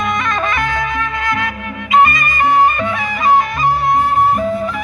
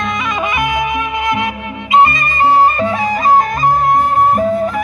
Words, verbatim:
(no speech)